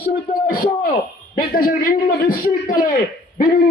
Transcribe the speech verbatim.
বিশ্ববিদ্যালয় সহ দেশের বিভিন্ন বিশ্ববিদ্যালয়ে বিভিন্ন